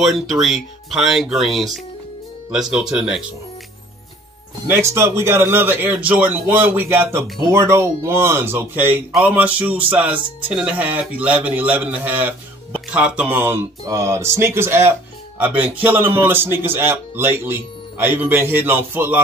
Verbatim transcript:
Jordan three Pine Greens. Let's go to the next one. Next up, we got another Air Jordan one. We got the Bordeaux ones, okay? All my shoes size ten and a half, eleven, eleven and a half. Copped them on uh, the Sneakers app. I've been killing them on the Sneakers app lately. I even been hitting on Foot Locker.